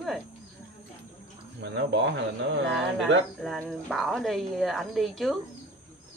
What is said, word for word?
Mà nó bỏ hay là nó là, bị bắt? Là, là bỏ đi, ảnh đi trước.